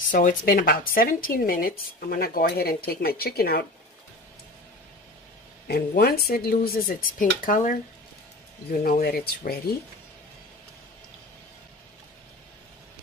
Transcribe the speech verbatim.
So it's been about seventeen minutes. I'm going to go ahead and take my chicken out. And once it loses its pink color, you know that it's ready.